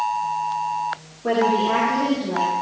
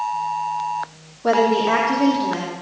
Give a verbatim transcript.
Whether the active intellect